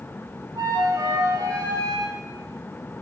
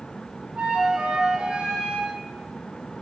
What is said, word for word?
(no speech)